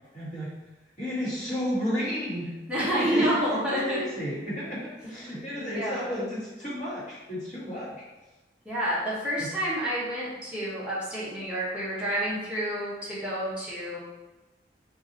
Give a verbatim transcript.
And I'd be like, it is so green. I know. It's crazy. it is, it's, yeah. not, it's too much. It's too much. Yeah, the first time I went to upstate New York, we were driving through to go to